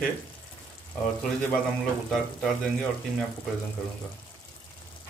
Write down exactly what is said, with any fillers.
और थोड़ी देर बाद हम लोग उतार उतार देंगे और फिर मैं आपको प्रेजेंट करूँगा।